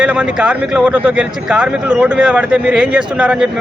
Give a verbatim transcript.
వేల మంది కార్మికుల ఓట్లతో గెలిచి కార్మికులు రోడ్డు మీద పడితే మీరు ఏం చేస్తున్నారని చెప్పి